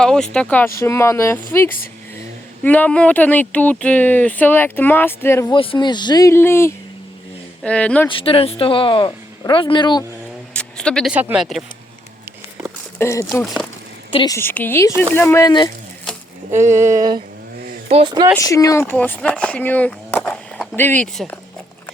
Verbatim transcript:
Ось така Shimano еф ікс. Намотаний тут Select Master восьмижильний нуль чотирнадцять розміру, сто п'ятдесят метрів. Тут трішечки їжі для мене. По оснащенню, по оснащенню, дивіться.